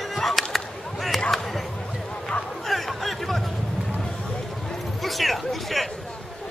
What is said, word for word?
Push it up, push it.